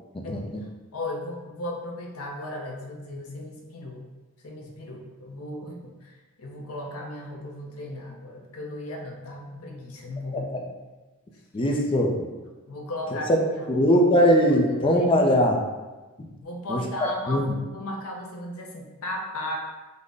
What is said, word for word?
É. Ó, eu vou, vou aproveitar agora, Alex. Vou dizer, você me inspirou. Você me inspirou. Eu vou, eu vou colocar minha roupa, eu vou treinar agora, porque eu não ia, não. Tava com preguiça, não vou mentir. Isso. Vou colocar Força aqui minha roupa bruta e vou e vamos treinar. malhar. Vou Puxa postar lá uma foto, vou marcar você, vou dizer assim, tá, pá.